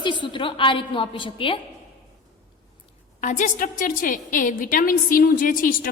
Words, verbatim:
સૂત્ર આ રીતનું આપી શકીએ. આ જે સ્ટ્રક્ચર છે એ વિટામિન સી નું જે છે